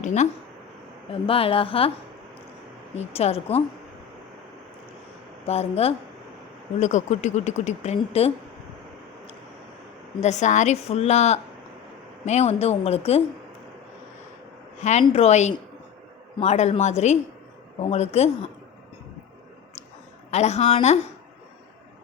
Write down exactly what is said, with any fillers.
அப்படின்னா ரொம்ப அழகாக நீட்டாக இருக்கும். பாருங்கள், உள்ளுக்க குட்டி குட்டி குட்டி பிரிண்ட்டு. இந்த சாரீ ஃபுல்லாமே வந்து உங்களுக்கு ஹேண்ட் ட்ராயிங் மாடல் மாதிரி உங்களுக்கு அழகான